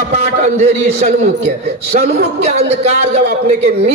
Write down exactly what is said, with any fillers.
पाट अंधेरी सन्मुख सन्मुख के अंधकार जब अपने के